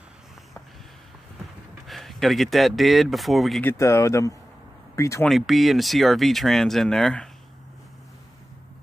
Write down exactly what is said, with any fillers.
Got to get that did before we could get the, the B twenty B and the C R V trans in there.